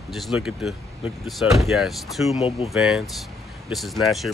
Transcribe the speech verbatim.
Just look at the look at the setup. He has two mobile vans. This is Nasher